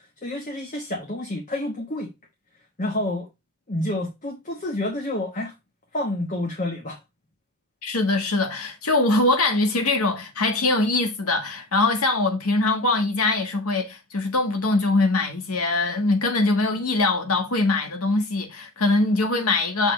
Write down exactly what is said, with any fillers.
就尤其是一些小东西，它又不贵，然后你就不不自觉的就哎呀放购物车里吧。是的，是的，就我我感觉其实这种还挺有意思的。然后像我们平常逛宜家也是会，就是动不动就会买一些你根本就没有意料到会买的东西，可能你就会买一个